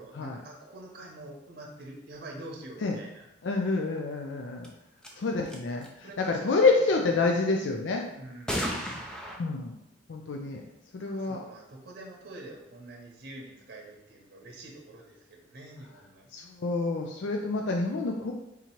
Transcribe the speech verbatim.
はい。あ、ここの階も埋まってる。やばい、どうしようみたいえな。え、うんうんうんうんうんうん。そうですね。それだからトイレ事情って大事ですよね。うん。うん。本当に。それは、まあ、どこでもトイレをこんなに自由に使えるっていうのが嬉しいところですけどね、日本の。そう、それとまた日本のこ